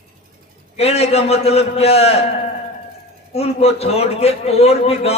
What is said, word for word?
कहने का मतलब क्या है, उनको छोड़ के और भी गांव